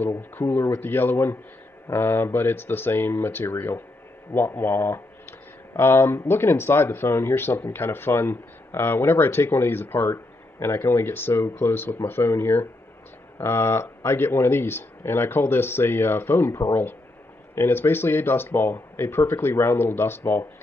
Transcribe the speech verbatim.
A little cooler with the yellow one, uh, but it's the same material. Wah wah. Um, looking inside the phone, here's something kind of fun. Uh, whenever I take one of these apart, and I can only get so close with my phone here, uh, I get one of these, and I call this a uh, phone pearl. And it's basically a dust ball, a perfectly round little dust ball.